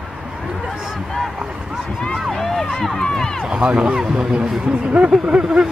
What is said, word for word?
Ah,